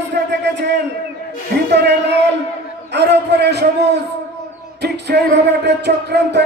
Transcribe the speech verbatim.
দেখেছেন ভিতরে লাল আর উপরে সবুজ, ঠিক সেইভাবে একটা চক্রান্ত